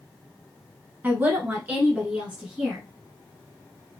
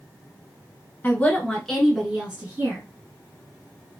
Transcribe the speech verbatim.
I wouldn't want anybody else to hear.